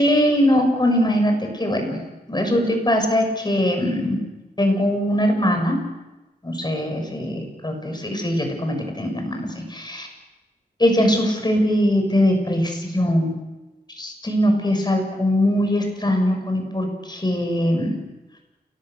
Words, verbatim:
Sí, no, Connie, imagínate que, bueno, resulta y pasa que mm, tengo una hermana, no sé si, creo que sí, sí, ya te comenté que tengo una hermana, sí. Ella sufre de, de depresión, sino que es algo muy extraño, Connie, porque